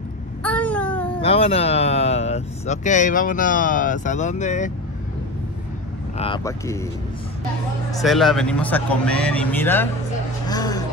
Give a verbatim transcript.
Vámonos. Ok, vámonos. ¿A dónde? Ah, pa' aquí. Cela, venimos a comer y mira.